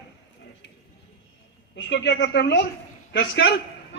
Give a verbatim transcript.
उसको क्या करते हैं हम लोग? कसकर